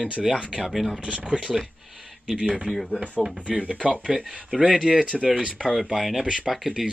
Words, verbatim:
Into the aft cabin, I'll just quickly give you a view of the a full view of the cockpit. The radiator there is powered by an Eberspacher diesel